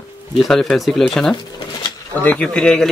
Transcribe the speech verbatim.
ये सारे fancy collection है। तो देखिए फिर ये